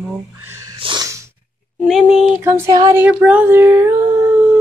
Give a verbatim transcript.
Ninny, come say hi to your brother.